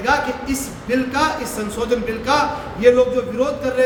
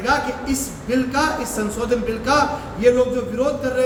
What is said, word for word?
कि इस बिल का, इस संशोधन बिल का ये लोग जो विरोध कर रहे हैं